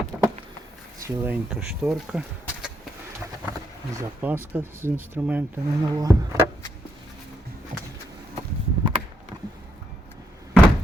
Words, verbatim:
ціленька шторка, запаска з інструментами нова.